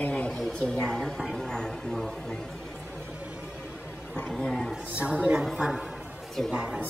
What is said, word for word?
Cái này thì chiều dài nó khoảng là một này khoảng sáu mươi lăm phân, chiều dài khoảng